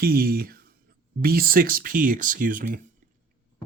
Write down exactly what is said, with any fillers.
P, B six P, excuse me.